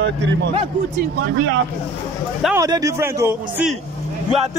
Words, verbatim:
Three months. That one they different though. See, you are